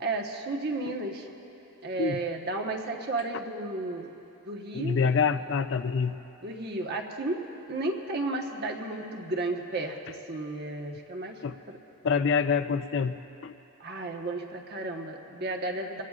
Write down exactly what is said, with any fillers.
É, sul de Minas. É, dá umas sete horas do, do De Rio. B H? Ah, tá, do Rio. Do Rio. Aqui nem tem uma cidade muito grande perto, assim. É, acho que é mais. Pra B H é quanto tempo? Ah, é longe pra caramba. B H deve estar